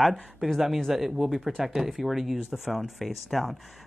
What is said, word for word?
because that means that it will be protected if you were to use the phone face down.